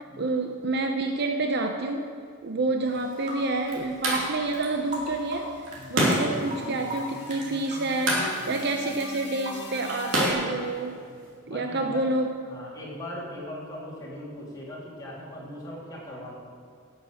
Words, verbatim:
अ, मैं वीकेंड पे जाती हूँ, वो जहाँ पे भी है पास में ही है, ज़्यादा दूर तो नहीं है, वहाँ से पूछ के आती हूँ कितनी फ़ीस है या कैसे-कैसे डेज़ पे आते हैं वो लोग या वही कब वो मैं लोग। हाँ, एक बार एक बार तो आपको सेटिंग पूछेगा कि क्या है और दूसरा वो क्या करवाते हैं।